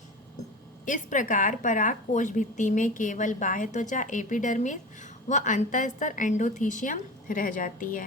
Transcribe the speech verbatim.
इस प्रकार पराग कोश भित्ति में केवल बाह्य त्वचा एपिडर्मिस व अंतःस्तर एंडोथीशियम रह जाती है।